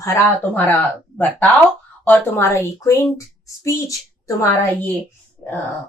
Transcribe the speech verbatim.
भरा तुम्हारा बर्ताव और तुम्हारा ये क्विंट स्पीच, तुम्हारा ये